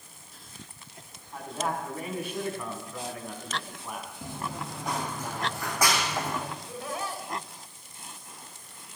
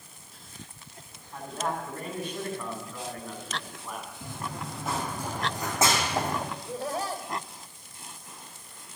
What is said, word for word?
After that, the rain is sure to come, driving up the rain cloud.